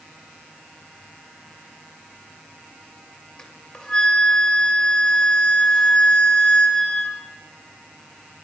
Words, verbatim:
(no speech)